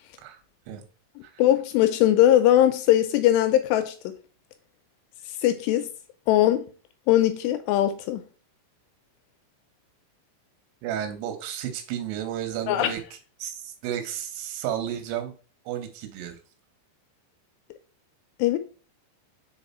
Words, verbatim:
Evet. Boks maçında round sayısı genelde kaçtı? Sekiz, on, on iki, altı. Yani boks hiç bilmiyorum. O yüzden Ah, direkt direkt sallayacağım. on iki diyorum. evet.